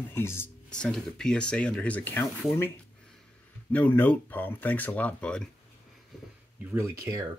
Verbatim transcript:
He's sent it to P S A under his account for me. No note, Palm. Thanks a lot, bud. You really care.